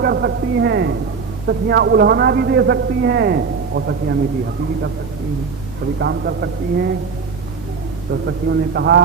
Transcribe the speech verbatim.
कर सकती हैं, सखियां उल्हाना भी दे सकती हैं और सखियां मीठी हंसी भी कर सकती हैं, सभी काम कर सकती हैं। तो सखियों ने कहा